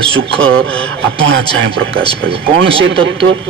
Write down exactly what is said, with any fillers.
सुख आपणा चाहे प्रकाश पाइब कौन से तत्व